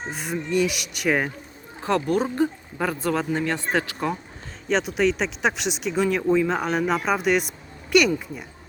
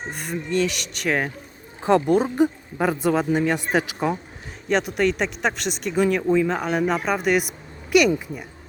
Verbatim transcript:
w mieście Coburg. Bardzo ładne miasteczko. Ja tutaj tak, tak wszystkiego nie ujmę, ale naprawdę jest pięknie.